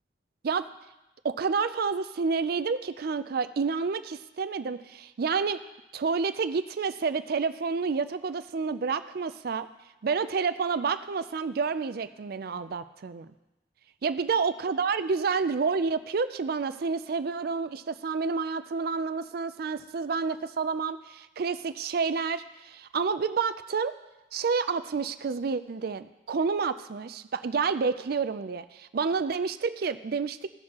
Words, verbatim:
Ya o kadar fazla sinirliydim ki kanka, inanmak istemedim. Yani tuvalete gitmese ve telefonunu yatak odasında bırakmasa, ben o telefona bakmasam görmeyecektim beni aldattığını. Ya bir de o kadar güzel rol yapıyor ki bana, seni seviyorum işte, sen benim hayatımın anlamısın, sensiz ben nefes alamam, klasik şeyler. Ama bir baktım, şey atmış kız, bildiğin konum atmış, "Be- gel bekliyorum" diye. Bana demiştir ki demiştik